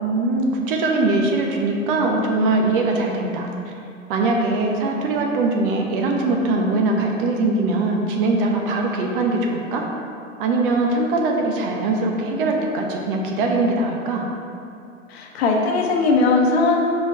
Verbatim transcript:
음, 구체적인 예시를 주니까 정말 이해가 잘 된다. 만약에 사투리 활동 중에 예상치 못한 오해나 갈등이 생기면 진행자가 바로 개입하는 게 좋을까? 아니면 참가자들이 자연스럽게 해결할 때까지 그냥 기다리는 게 나을까? 갈등이 생기면 상황